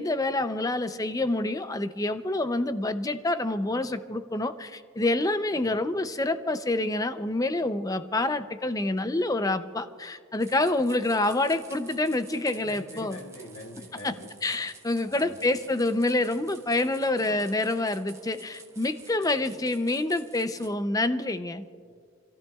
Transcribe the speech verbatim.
எந்த வேலை அவங்களால செய்ய முடியும்? அதுக்கு எவ்வளோ வந்து பட்ஜெட்டா நம்ம போனஸ குடுக்கணும்? இது எல்லாமே நீங்க ரொம்ப சிறப்பா செய்றீங்கன்னா, உண்மையிலேயே உங்க பாராட்டுக்கள். நீங்க நல்ல ஒரு அப்பா. அதுக்காக உங்களுக்கு நான் அவார்டே குடுத்துட்டேன்னு வச்சுக்கங்களேன் இப்போ. நன்றி, நன்றி, நன்றி. உங்க கூட பேசுனது உண்மையிலேயே ரொம்ப பயனுள்ள ஒரு நேரமா இருந்துச்சு. மிக்க மகிழ்ச்சி. மீண்டும் பேசுவோம். நன்றிங்க.